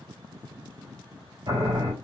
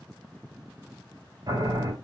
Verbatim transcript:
(no speech)